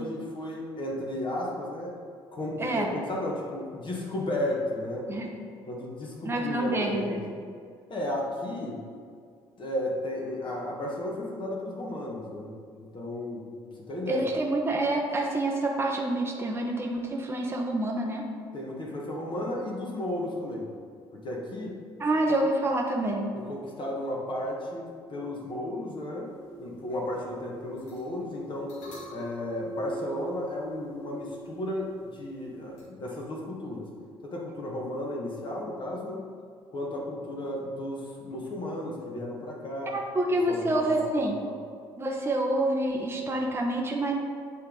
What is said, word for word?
a gente foi, entre aspas, né? Com, é. Sabe, tipo, descoberto, né? Nós não temos. É, aqui, é, tem, a, a Barcelona foi fundada pelos romanos, né? Então, você tem ideia. Eles têm muita, é, assim, essa parte do Mediterrâneo tem muita influência romana, né? Tem muita influência romana e dos mouros também. Porque aqui... Ah, já ouvi falar também. Conquistaram uma parte pelos mouros, né? Uma parte do tempo pelos mouros. Então, é, Barcelona é uma mistura de, dessas duas culturas. Tanto a cultura romana inicial, no caso, quanto a cultura dos muçulmanos que vieram para cá. É porque você ouve assim, você ouve historicamente, mas